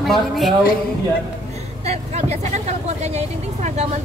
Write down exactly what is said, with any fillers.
Main ini. Tahu dia. Biasanya kan kalau keluarganya Ting Ting seragaman